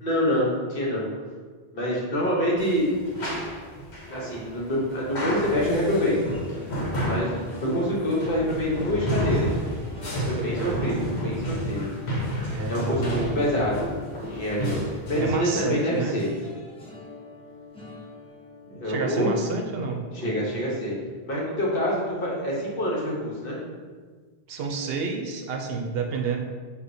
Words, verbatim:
Não, não, tinha não. Mas normalmente, assim, no, no, no meu semestre eu reprovei. Mas no curso todo só reprovei duas cadeiras. Foi bem sofrido, bem sofrido. É um curso muito pesado. Engenharia. Medicina também deve ser. Chega a ser maçante ou não? Chega, chega a ser. Mas no teu caso, tu vai, é cinco anos teu curso, né? São seis, assim, dependendo.